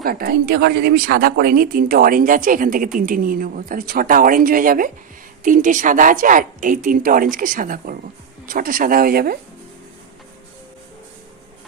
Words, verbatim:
কাটা তিনটে ঘর যদি আমি সাদা করে নিই, তিনটে অরেঞ্জ আছে, এখান থেকে তিনটে নিয়ে নেবো, তাহলে ছটা অরেঞ্জ হয়ে যাবে। তিনটে সাদা আছে আর এই তিনটে অরেঞ্জকে সাদা করব, ছটা সাদা হয়ে যাবে।